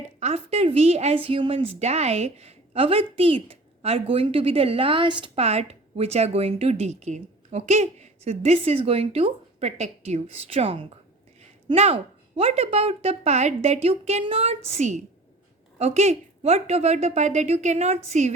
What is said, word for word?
After we as humans die, our teeth are going to be the last part which are going to decay. Okay, so this is going to protect you strong. Now, what about the part that you cannot see? Okay, what about the part that you cannot see?